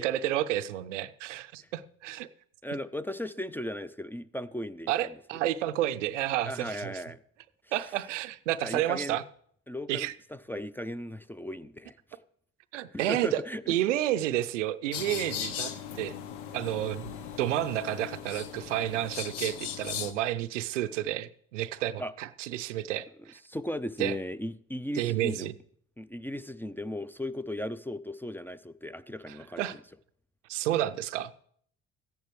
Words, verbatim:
行かれてるわけですもんね。あの私は支店長じゃないですけど、一般行員で行あったんでれすけあ、ど、一般行員で。ああ、あ、すいません、はいはいすいません。はい。なんかあ、さいい加減、れましたローいカルスタッフはいい加減な人が多いんで。えー、じゃあイメージですよ。イメージだって、あの、ど真ん中で働くファイナンシャル系って言ったら、もう毎日スーツで、ネクタイもあ、かっちり締めて、そこはですで、ね、イ、イギリで、イスメー人でも、ジ。イギリス人でもそういうことをやる層とそうじゃない層って明らかに分かれてるんですよ。そうなんですか？